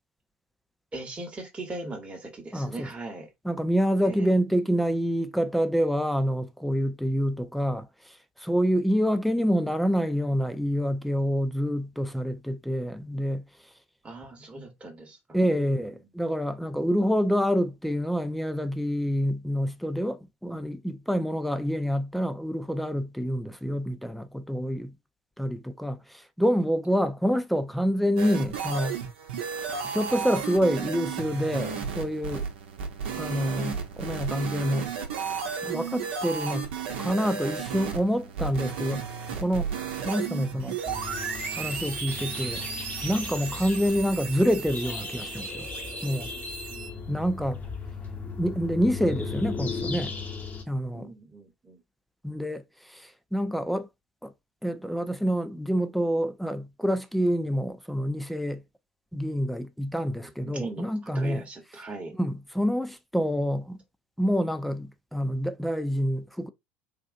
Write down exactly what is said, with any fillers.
え、親戚が今宮崎ですあ、ね。そうそう。はい。なんか宮崎え弁的な言い方では、あの、こう言って言うとか、そういう言い訳にもならないような言い訳をずっとされてて、で、ああ、そうだったんですえか。え、だからなんか売るほどあるっていうのは宮崎の人ではあのいっぱい物が家にあったら売るほどあるって言うんですよみたいなことを言ったりとか、どうも僕はこの人は完全にあのひょっとしたらすごい優秀でそういうあの米の関係も分かってるのかなと一瞬思ったんですけど、このこの人のその話を聞いてて、なんかもう完全になんかずれてるような気がしたんですよ。もうなんかにでに世ですよね、この人ね。あうんのうんでなんかわ、えっと、私の地元あ倉敷にもそのに世議員がいいたんですけ議ど、なんか員の方がいらっね、しゃった。はい。うん、その人もなんかあのだ大臣副